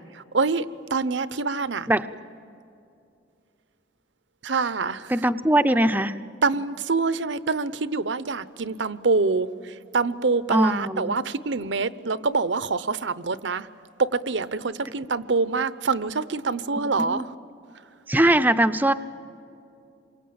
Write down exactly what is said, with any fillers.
โอ๊ย ตอนเนี้ยที่บ้านอะ แบบ ค่ะ เป็นตำซั่วดีไหมคะ? ตำซั่วใช่ไหม กำลังคิดอยู่ว่าอยากกินตำปู ตำปูปลาร้า แต่ว่าอ๋อ พริก หนึ่ง เม็ด แล้วก็บอกว่าขอเขา สาม รสนะ ปกติอะเป็นคนชอบกินตำปูมาก ฝั่งนู้นชอบกินตำซั่วเหรอ? ใช่ค่ะ ตำซั่ว